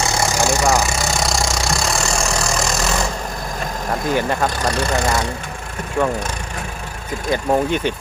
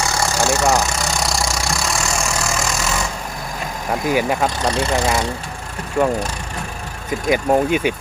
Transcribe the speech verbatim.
อันนี้ก็ตามที่เห็นนะครับวันนี้ก็งานช่วงสิบเอ็ดโมงยี่สิบ